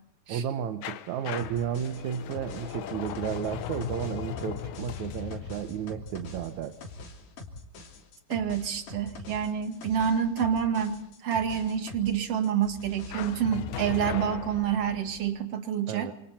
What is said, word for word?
O da mantıklı ama dünyanın içerisine bir şekilde girerlerse o zaman en yukarı çıkmak ya da en aşağı inmek de bir daha dert. Evet işte yani binanın tamamen her yerine hiçbir giriş olmaması gerekiyor. Bütün evler, balkonlar, her şey kapatılacak. Evet.